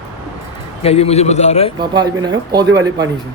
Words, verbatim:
Guys ये मुझे बता रहा है पापा आज बनाया पौधे वाले पानी से।